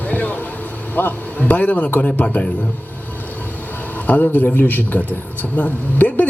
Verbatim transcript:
ಭೈರವನ ಕೊನೆ ಪಾಠ ಇದೆ, ಅದೊಂದು ರೆವಲ್ಯೂಷನ್ ಕತೆ.